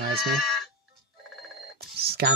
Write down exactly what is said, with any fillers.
me. Scan